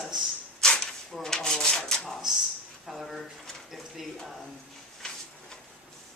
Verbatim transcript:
for all of our costs. However, if the um,